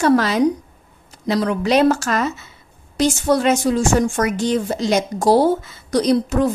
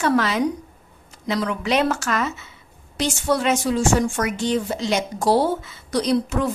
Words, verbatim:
ka man, na problema ka, peaceful resolution, forgive, let go, to improve